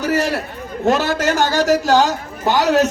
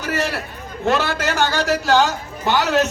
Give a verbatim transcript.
ಹೋರಾಟ ಏನ್ ಆಗತೈತ್ಲ ಬಾಳ